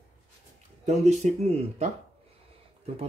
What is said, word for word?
Então deixe sempre no um, tá? Então,